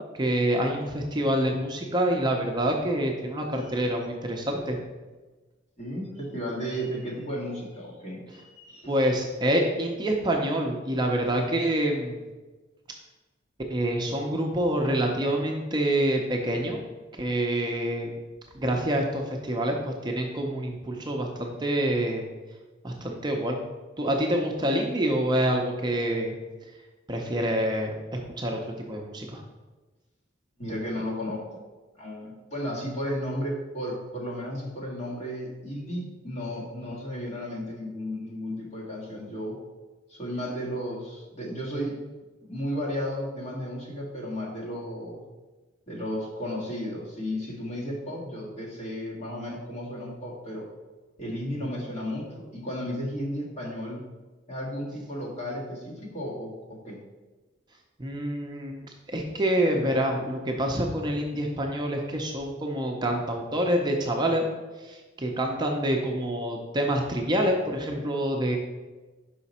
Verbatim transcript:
que hay un festival de música y la verdad que tiene una cartelera muy interesante. ¿Sí? ¿Festival de, de qué tipo de música? Ok. Pues es indie español y la verdad que eh, son grupos relativamente pequeños que gracias a estos festivales pues tienen como un impulso bastante, bastante guay. ¿Tú- ¿A ti te gusta el indie o es algo que prefieres escuchar otro tipo de música? Mira que no lo conozco. No. Bueno, así por el nombre, por, por lo menos así por el nombre indie, no, no se me viene a la mente ningún, ningún tipo de canción. Yo soy más de los, de- yo soy muy variado en temas de música, pero más de los, de los conocidos. Si, si tú me dices pop, yo te sé más o menos cómo suena un pop, pero el indie no me suena mucho. Y cuando me dices indie español, ¿es algún tipo local específico o, o qué? Mm, es que, verás, lo que pasa con el indie español es que son como cantautores de chavales que cantan de como temas triviales, por ejemplo,